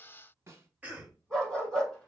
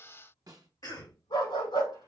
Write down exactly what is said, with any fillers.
(no speech)